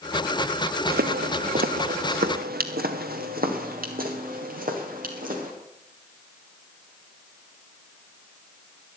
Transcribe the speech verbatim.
(no speech)